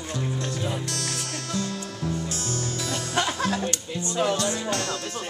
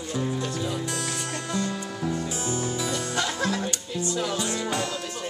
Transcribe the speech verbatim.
Wait, so,